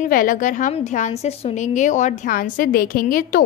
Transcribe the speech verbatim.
well अगर हम ध्यान से सुनेंगे और ध्यान से देखेंगे तो